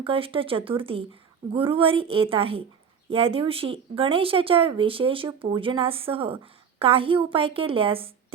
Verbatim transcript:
संकष्ट चतुर्थी गुरुवारी येत आहे. या दिवशी गणेशाच्या विशेष पूजनासह काही उपाय केल्यास